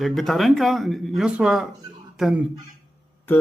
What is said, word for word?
Jakby ta ręka niosła ten